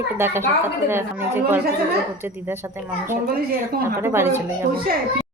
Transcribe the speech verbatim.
একটু দেখা সাক্ষাৎ করে এখন এই যে গল্প হচ্ছে দিদার সাথে মানুষের সাথে, তারপরে বাড়ি চলে যাবো।